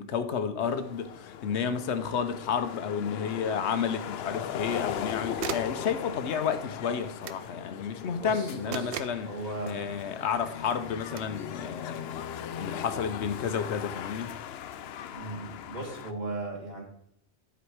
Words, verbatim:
كوكب الارض ان هي مثلا خاضت حرب او ان هي عملت مش عارف ايه او ان هي عملت يعني شايفه تضييع وقت شويه الصراحه يعني مش مهتم ان انا مثلا آه، اعرف حرب مثلا آه، اللي حصلت بين كذا وكذا فاهمني. بص هو يعني